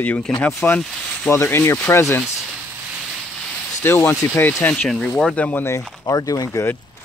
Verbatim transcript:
You can have fun while they're in your presence. Still, once you pay attention, reward them when they are doing good.